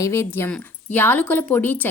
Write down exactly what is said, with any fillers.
నైవేద్యం యాలుకల పొడి